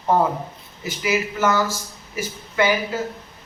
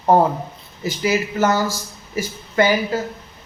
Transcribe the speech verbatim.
on. State plans spent